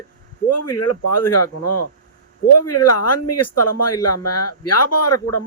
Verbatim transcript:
கோவில்களை பாதுகாக்கணும். கோவில்களை ஆன்மீக ஸ்தலமாக இல்லாமல் வியாபார கூடமாக